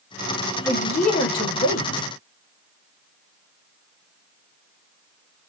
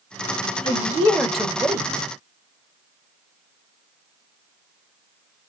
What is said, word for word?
A year to wait?